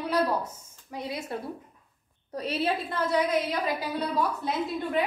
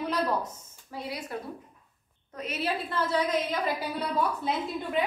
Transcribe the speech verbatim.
rectangular box मैं erase कर दूं तो एरिया कितना हो जाएगा, area of rectangular box length into breadth